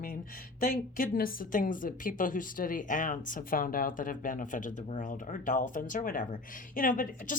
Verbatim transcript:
I mean, thank goodness the things that people who study ants have found out that have benefited the world, or dolphins, or whatever. You know, but just